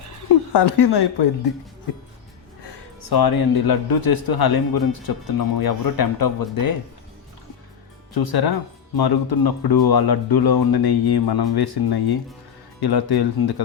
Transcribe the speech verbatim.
హలీం అయిపోయింది. సారీ అండి, లడ్డు చేస్తూ హలీం గురించి చెప్తున్నాము, ఎవరు టెంప్ట్ అవ్వద్దే. చూసారా, మరుగుతున్నప్పుడు ఆ లడ్డూలో ఉన్న నెయ్యి, మనం వేసిన నెయ్యి ఇలా తేలుతుంది కదా.